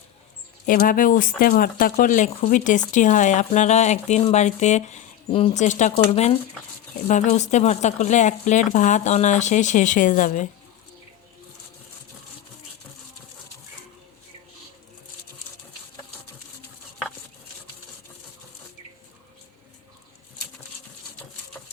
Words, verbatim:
এভাবে উস্তে ভর্তা করলে খুবই টেস্টি হয়। আপনারা একদিন বাড়িতে চেষ্টা করবেন। এভাবে উস্তে ভর্তা করলে এক প্লেট ভাত অনায়াসেই শেষ হয়ে যাবে।